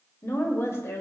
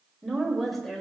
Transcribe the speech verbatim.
Nor was there